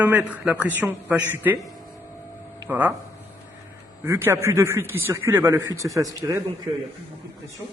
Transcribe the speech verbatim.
La pression va chuter, voilà. Vu qu'il n'y a plus de fluide qui circule, et ben le fluide se fait aspirer, donc il euh, n'y a plus beaucoup de pression.